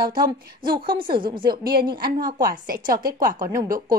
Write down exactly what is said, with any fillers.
giao thông. Dù không sử dụng rượu bia nhưng ăn hoa quả sẽ cho kết quả có nồng độ cồn